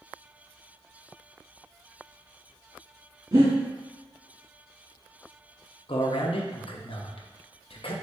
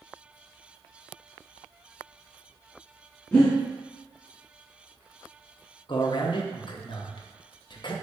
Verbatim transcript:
Go around it and good night.